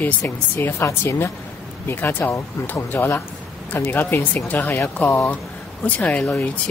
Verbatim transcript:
城市嘅發展咧，而家就唔同咗啦。咁而家變成咗係一個好似係類似